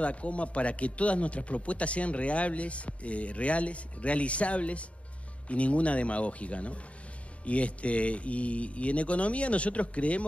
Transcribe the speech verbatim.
cada coma para que todas nuestras propuestas sean reales, eh, reales, realizables y ninguna demagógica, ¿no? Y, este, y, y en economía nosotros creemos